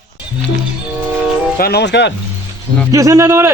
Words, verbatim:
Sir নমস্কার। কি হয়েছে না তোমার?